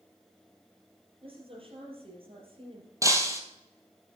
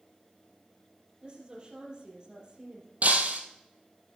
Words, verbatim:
This is O'Shaughnessy, it's not Steve.